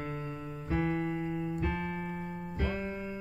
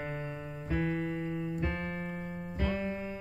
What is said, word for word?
(no speech)